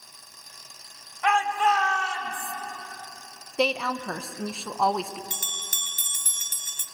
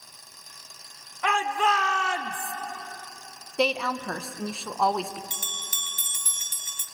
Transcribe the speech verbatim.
Advance! Stay at Elmhurst, and you shall always be.